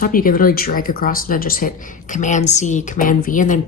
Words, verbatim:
You can really drag across and then just hit Command C, Command V, and then